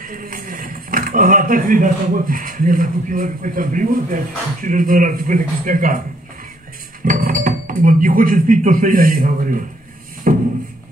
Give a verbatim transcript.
Ага, так, ребята, вот Лена купила какое-то блюдо, опять очередной раз какой-то кисляка. Вот не хочет пить то, что я ей говорю.